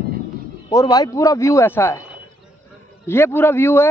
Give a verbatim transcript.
और भाई पूरा व्यू ऐसा है, ये पूरा व्यू है।